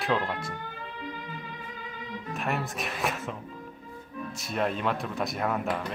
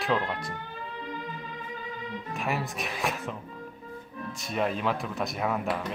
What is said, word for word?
도쿄로 갔지. 타임스퀘어에 가서 지하 이마트로 다시 향한 다음에